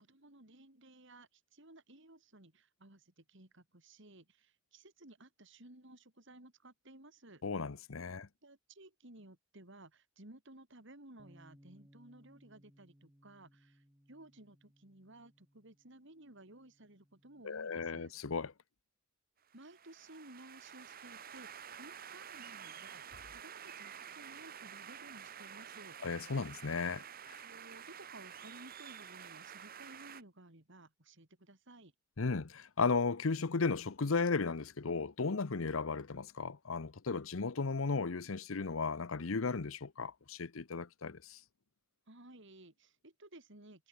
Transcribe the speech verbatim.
子どもの年齢や必要な栄養素に合わせて計画し、季節に合った旬の食材も使っています。そうなんですね。また地域によっては、地元の食べ物や伝統の料理が出たりとか、行事の時には特別なメニューが用意されることも多いでえー、す。すごい。毎年見直しをしていて、人気あるメニューは子どもたちにとても取り入れるようにしています。えー、そうなんですね。えーどこか分かりにくい部分や知りたいメニューがあれば教えてください。うん。あの、給食での食材選びなんですけど、どんな風に選ばれてますか？あの、例えば地元のものを優先しているのは、なんか理由があるんでしょうか？教えていただきたいです。はい。えっとですね、